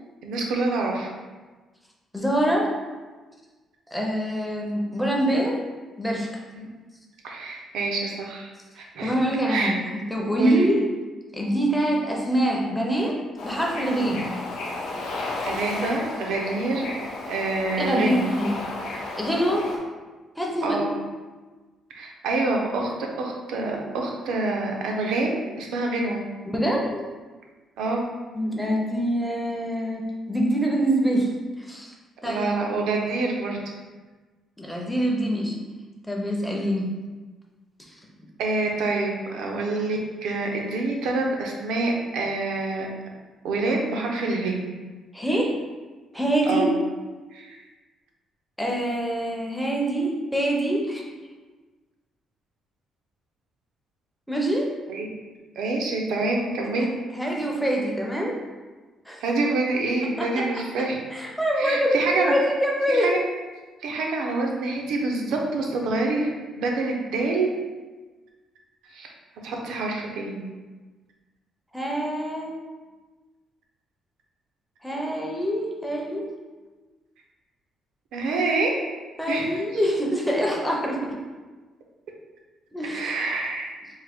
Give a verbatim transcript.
الناس كلها تعرفها. زارا، آه، بولمبير، برشكا. ماشي صح. طب انا هقول لك على حاجه. طب قولي لي دي تلات اسماء بنات بحرف الغين. غادة، غدير، آه، غين. غنوة هاتي بقى. اه ايوه، اخت اخت اخت انغام اسمها غنوة. بجد؟ اه لا دي دي جديدة بالنسبة لي. لا طيب لا، وغدير برضه. غدير دي ماشي. طب اسأليني. آه طيب اقول لك، آه، اديني ثلاث اسماء آه ولاد بحرف اله. هي اه هادي، آه هادي، هادي. ماشي. ماشي تمام كملي. ه- هادي وفادي، تمام. هادي وفادي ايه؟ هادي مش فاهم. بقول لك في حاجة على كملي في كملي. حاجة في حاجة على وزن هادي بالظبط، بس تتغيري بدل الدال هتحطي حرف تاني. ها هاي هاي هاي. هاي. زي الحرف.